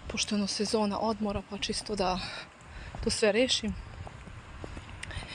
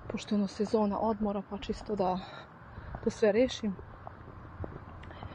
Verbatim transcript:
pošto je sezona odmora, pa čisto da to sve rešim.